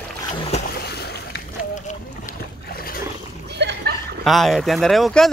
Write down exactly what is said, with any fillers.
Ah, te andaré buscando.